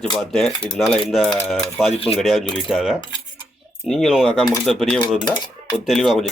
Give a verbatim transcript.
பார்த்தேன், இதனால் எந்த பாதிப்பும் கிடையாதுன்னு சொல்லிட்டாங்க. நீங்களும் உங்கள் அக்கம் பக்கத்தில் பெரியவர் இருந்தால் ஒரு தெளிவாக கொஞ்சம்